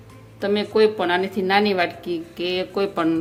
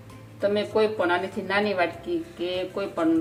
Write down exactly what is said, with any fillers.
તમે કોઈ પણ આનેથી નાની વાટકી કે કોઈ પણ